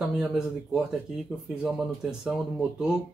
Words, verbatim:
Tá minha mesa de corte aqui, que eu fiz uma manutenção do motor